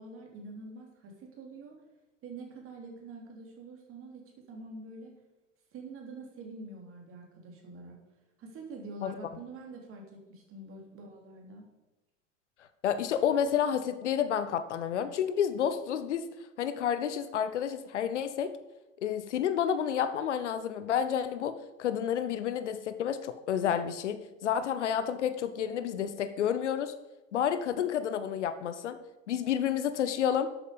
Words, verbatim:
inanılmaz haset oluyor ve ne kadar yakın arkadaş olursan ol hiçbir zaman böyle senin adına sevilmiyorlar bir arkadaş olarak. Haset ediyorlar. Bak Asla. bunu ben de fark etmiştim bu bağlarda. Ya işte o mesela hasetliğe de ben katlanamıyorum. Çünkü biz dostuz, biz hani kardeşiz, arkadaşız, her neysek e, senin bana bunu yapmaman lazım. Bence hani bu kadınların birbirini desteklemesi çok özel bir şey. Zaten hayatın pek çok yerinde biz destek görmüyoruz. Bari kadın kadına bunu yapmasın. Biz birbirimizi taşıyalım.